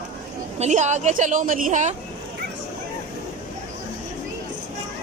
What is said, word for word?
मलिहा आगे चलो मलिहा।